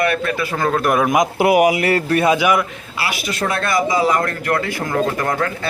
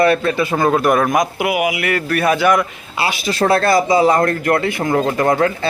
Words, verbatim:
পেটটা সংগ্রহ করতে পারবেন মাত্র অনলি দুই হাজার আটশোশো টাকা আপনার লাহোরি জটি সংগ্রহ করতে পারবেন।